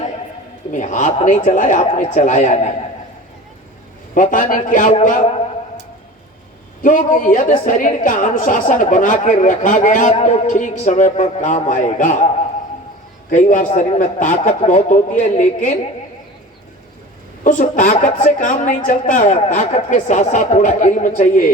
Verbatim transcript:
तुम्हें हाथ नहीं चलाया, आपने चलाया नहीं, पता नहीं क्या हुआ। क्योंकि यदि शरीर का अनुशासन बना के रखा गया तो ठीक समय पर काम आएगा। कई बार शरीर में ताकत बहुत होती है लेकिन उस ताकत से काम नहीं चलता, ताकत के साथ साथ थोड़ा इल्म चाहिए।